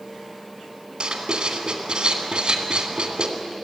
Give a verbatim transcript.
(no speech)